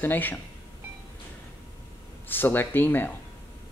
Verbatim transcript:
Destination. Select email.